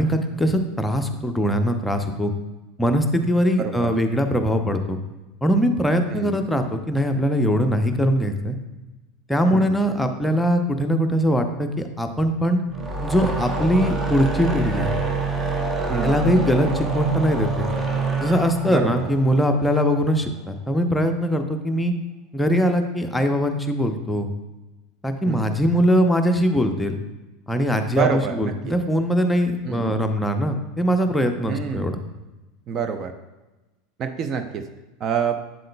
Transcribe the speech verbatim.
का कसं त्रास होतो, डोळ्यांना त्रास होतो. मनस्थितीवरही अ, बरोबर. वेगळा प्रभाव पडतो. म्हणून मी प्रयत्न हं. करत राहतो, की नाही आपल्याला एवढं नाही करून घ्यायचंय. त्यामुळे ना आपल्याला कुठे ना कुठे असं वाटतं, की आपण पण जो आपली पुढची पिढी आहे, त्याला काही गलत शिकवण तर नाही देत आहे. जसं असतं ना, बरोबर. की मुलं आपल्याला बघूनच शिकतात. त्यामुळे प्रयत्न करतो, की मी घरी आला, की आई-बाबांशी बोलतो. ताकी हं. माझी मुलं माझ्याशी बोलतील आणि आजी-आबाशी बरोबर. बोलतील. त्या नक्कीच. फोनमध्ये नाही हं. अ, रमणार ना. हे माझा प्रयत्न असतो हं. एवढा. बरोबर. नक्कीच, नक्कीच. अ